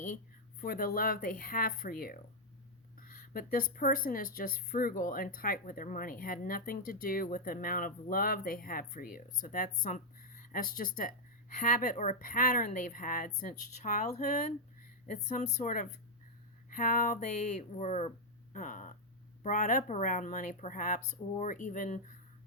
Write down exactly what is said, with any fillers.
for the love they have for you. But this person is just frugal and tight with their money. It had nothing to do with the amount of love they had for you. So that's some, that's just a habit or a pattern they've had since childhood. It's some sort of how they were uh, brought up around money, perhaps, or even